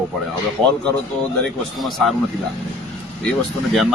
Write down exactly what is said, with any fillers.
પડે. હવે હોલ કરો તો દરેક વસ્તુમાં સારું નથી લાગતું. એ વસ્તુને ધ્યાનમાં